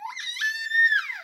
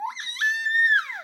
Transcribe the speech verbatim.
(no speech)